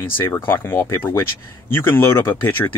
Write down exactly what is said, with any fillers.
screensaver, clock and wallpaper, which you can load up a picture through